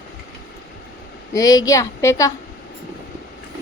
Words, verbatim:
हे घ्या फेका.